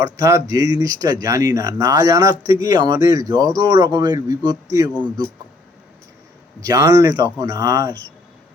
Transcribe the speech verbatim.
অর্থাৎ যে জিনিসটা জানি না, না জানার থেকেই আমাদের যত রকমের বিপত্তি এবং দুঃখ। জানলে তখন আর